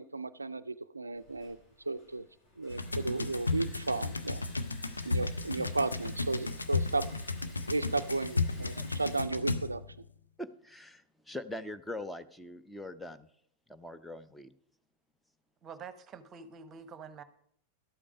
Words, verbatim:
Insomma c'è andato sotto il fatto, il fatto, so stop, please stop going, shut down the weed production. Shut down your grow lights. You you are done. No more growing weed. Well, that's completely legal in Mexico.